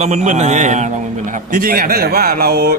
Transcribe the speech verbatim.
ต้องมึนๆหน่อยเห็นต้องมึนๆนะครับจริงๆอ่ะถ้าเกิดว่าเรา